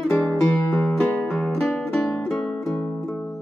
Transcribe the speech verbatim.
(no speech)